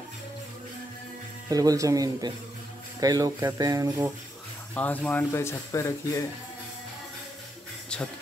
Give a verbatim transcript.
बिल्कुल ज़मीन पे। कई लोग कहते हैं उनको आसमान पे छत पे रखिए, छत